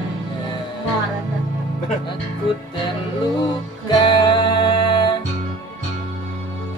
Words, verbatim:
Aku terluka.